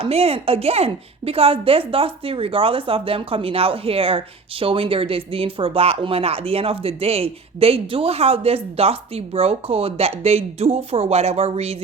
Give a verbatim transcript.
men again, because this Dusty, regardless of them coming out here showing their disdain for Black women, at the end of the day, they do have this Dusty bro code that they do for whatever reason